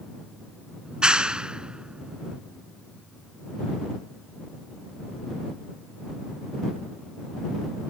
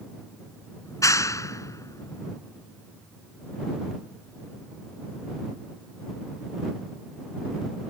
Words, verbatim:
(no speech)